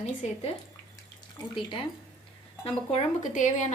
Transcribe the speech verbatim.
தண்ணி சேர்த்து ஊற்றிட்டேன். நம்ம குழம்புக்கு தேவையான